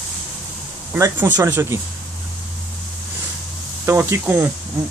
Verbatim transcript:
Como é que funciona isso aqui? Então aqui com